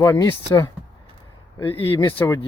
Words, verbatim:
два місця і місце водія.